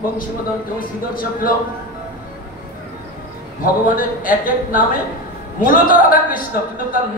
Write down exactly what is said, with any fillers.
বংশীবদন এবং শ্রীধর চক্র ভগবানের এক এক নামে মূলত রাধা কৃষ্ণ, কিন্তু তার